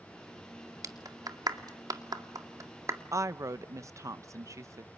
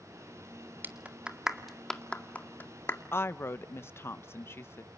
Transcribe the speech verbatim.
I wrote it, Miss Thompson, she said.